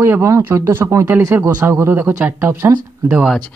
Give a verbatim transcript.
এবং চোদ্দশো পঁয়তাল্লিশ এর গোসাউ কত দেখো চারটা অপশন দেওয়া আছে।